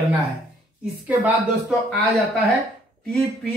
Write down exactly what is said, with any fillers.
करना है। इसके बाद दोस्तों आ जाता है टी पी